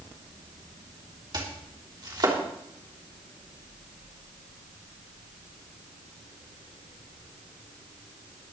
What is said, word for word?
(no speech)